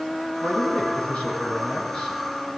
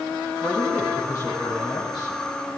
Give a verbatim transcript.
Where do you get the Pacific Airlines?